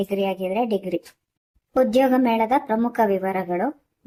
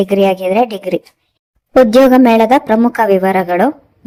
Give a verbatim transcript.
Degree ಆಗಿದ್ರೆ degree. ಉದ್ಯೋಗ ಮೇಳದ ಪ್ರಮುಖ ವಿವರಗಳು.